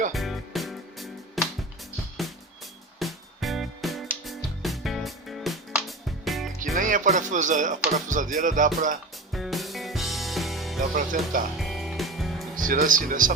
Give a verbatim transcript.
Que nem a, parafusa, a parafusadeira dá pra, dá pra tentar. Tem que ser assim, dessa